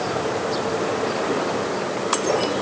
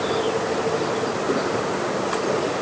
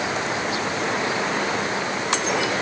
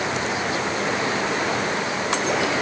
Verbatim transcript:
(no speech)